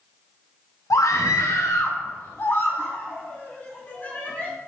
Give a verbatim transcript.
(no speech)